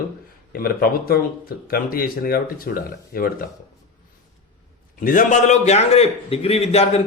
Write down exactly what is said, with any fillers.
మరి ప్రభుత్వం కమిటీ చేసింది కాబట్టి చూడాలి ఎవరి తప్పు. నిజామాబాద్లో గ్యాంగ్ రేప్, డిగ్రీ విద్యార్థిని